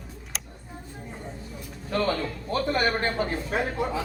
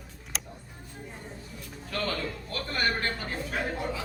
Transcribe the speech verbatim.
ਚਲੋ ਆਜੋ ਉਹ ਤੇ ਲੈ ਜਾ ਬੇਟੇ ਆਪਾਂ ਬਿਲਕੁਲ